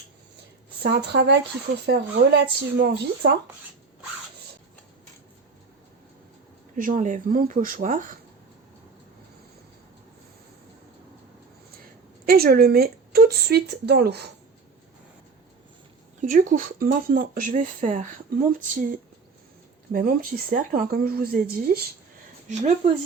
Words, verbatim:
C'est un travail qu'il faut faire relativement vite, hein. J'enlève mon pochoir. Et je le mets tout de suite dans l'eau. Du coup, maintenant, je vais faire mon petit, ben, mon petit cercle, hein, comme je vous ai dit. Je le positionne.